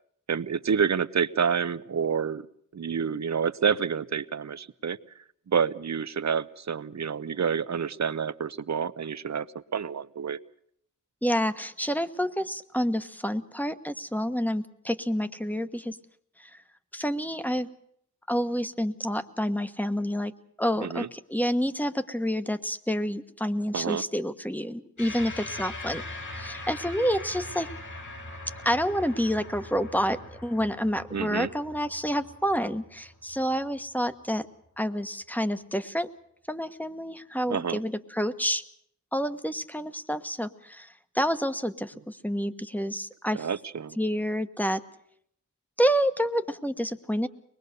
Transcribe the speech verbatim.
And it's either gonna take time or you you know, it's definitely gonna take time, I should say, but you should have some you know, you gotta understand that first of all, and you should have some fun along the way. Yeah. Should I focus on the fun part as well when I'm picking my career? Because for me, I've always been taught by my family, like, oh, Mhm. okay, you need to have a career that's very financially Uh-huh. stable for you, even if it's not fun. And for me, it's just like, I don't want to be like a robot when I'm at work. I Mhm. want to actually have fun. So I always thought that I was kind of different from my family, how they Uh-huh. would approach all of this kind of stuff. So that was also difficult for me because I Gotcha. feared that they they were definitely disappointed.